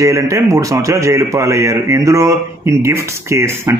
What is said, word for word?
Jail అంటే మూడు సంవత్సరాలు జైలు పాలయ్యారు. ఎందులో? In gifts case.